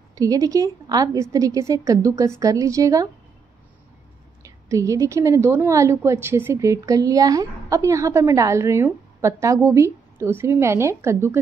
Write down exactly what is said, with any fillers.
ठीक है, देखिए आप इस तरीके से कद्दूकस कर लीजिएगा। तो ये देखिए मैंने दोनों आलू को अच्छे से ग्रेट कर लिया है। अब यहाँ पर मैं डाल रही हूँ पत्ता गोभी, तो उसे भी मैंने कद्दूकस